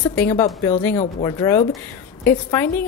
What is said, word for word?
The thing about building a wardrobe is finding